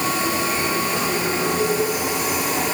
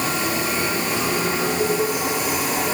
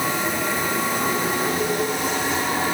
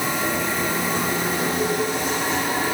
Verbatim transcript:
(no speech)